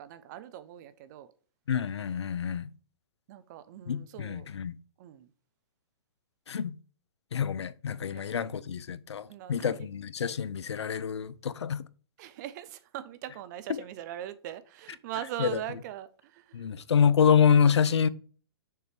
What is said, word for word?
かなんかあると思うんやけど、うんうんうんうん。なんか、うい、ん、うんそうん。う、うん。いや、ごめん。なんか今いらんこと言いそうやったわ。な、見たく何？ ない写真見せられるとか。え、そう、見たくもない写真見せられるって。まあいや、そう、だって、なんか、うん、人の子供の写真